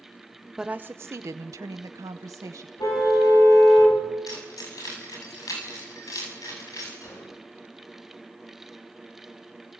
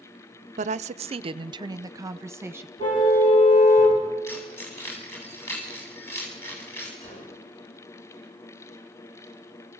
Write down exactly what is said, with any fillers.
but I succeeded in turning the conversation.